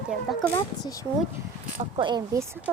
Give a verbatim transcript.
Ha bakkevett is úgy, akkor én vissza